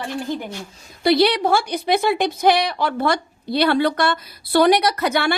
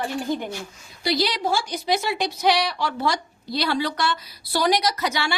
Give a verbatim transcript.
वाली नहीं देनी है। तो ये बहुत स्पेशल टिप्स है और बहुत ये हम लोग का सोने का खजाना